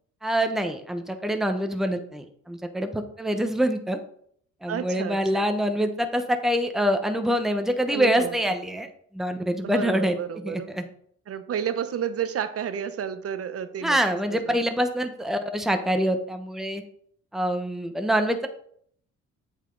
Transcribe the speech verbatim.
अ, नाही आमच्याकडे नॉन-व्हेज बनत नाही. आमच्याकडे फक्त व्हेजच बनतं. त्यामुळे अच्छा, मला अच्छा. नॉन-व्हेजचा तसा काही अ, अनुभव नाही म्हणजे कधी वेळच अनुभव नाही नाही. आली आहे नॉन-व्हेज बरोबर, बनवण्याची. बरोबर. कारण पहिल्यापासूनच जर शाकाहारी असाल तर अ, ते हां, नक्कीच म्हणजे तसं पहिल्यापासूनच अ, शाकाहारी आहोत त्यामुळे अं, नॉन-व्हेजचा